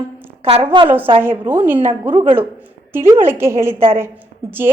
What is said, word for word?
ಕರ್ವಾಲೋ ಸಾಹೇಬರು ನಿನ್ನ ಗುರುಗಳು ತಿಳಿವಳಿಕೆ ಹೇಳಿದ್ದಾರೆ. ಜೇ